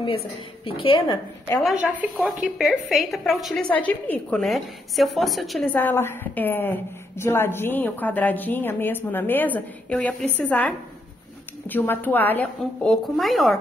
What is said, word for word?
mesa pequena, ela já ficou aqui perfeita para utilizar de bico, né? Se eu fosse utilizar ela é, de ladinho, quadradinha mesmo na mesa, eu ia precisar de uma toalha um pouco maior.